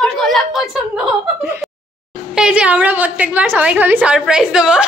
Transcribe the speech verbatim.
আমার গোলাপ পছন্দ। এই যে আমরা প্রত্যেকবার সবাইকে ভাবি সারপ্রাইজ দেবো,